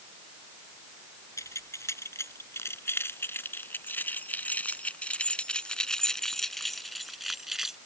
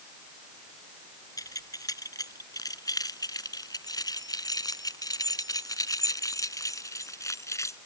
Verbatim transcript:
(no speech)